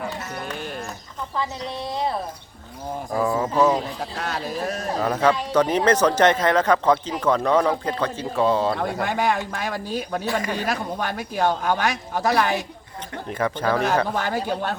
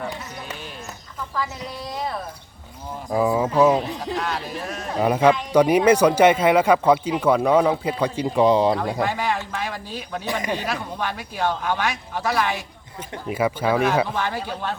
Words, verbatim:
โอเคข้าวควันในเร็วอ๋อพ่อเอาละครับตอนนี้ไม่สนใจใครแล้วครับขอกินก่อนเนาะน้องเพชรขอกินก่อนเอาอีกไหมแม่เอาอีกไหมวันนี้วันนี้วันดีนะของเมื่อวานไม่เกี่ยวเอาไหมเอาเท่าไหร่นี่ครับเช้านี้ครับเมื่อวานไม่เกี่ยววัน